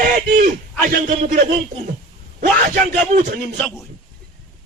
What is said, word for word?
edi ajangamukira kwa mkuno. Wachangamuta ni mzagwe.